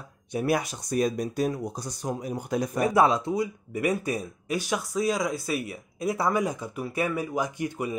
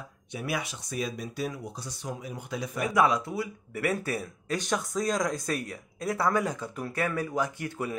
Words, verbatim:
جميع شخصيات بنتين وقصصهم المختلفة. نبدأ على طول ببنتين، الشخصية الرئيسية اللي اتعمل لها كرتون كامل وأكيد كلنا